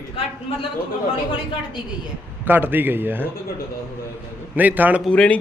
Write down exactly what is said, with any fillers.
ਘਟ ਮਤਲਬ ਹੌਲੀ ਹੌਲੀ ਘਟਦੀ ਗਈ ਹੈ ਘਟਦੀ ਗਈ ਹੈ ਹੈ ਨਹੀਂ ਥਣ ਪੂਰੇ ਨਹੀਂ